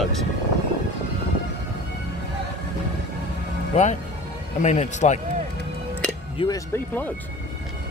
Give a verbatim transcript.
Right? I mean, it's like U S B plugs.